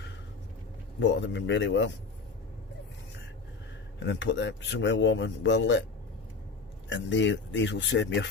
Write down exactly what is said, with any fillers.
water them in really well, and then put them somewhere warm and well lit, and the, these will save me a